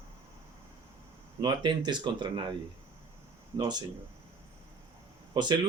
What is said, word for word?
No atentes contra nadie. No, Señor. José Luis